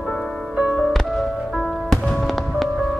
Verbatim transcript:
(no speech)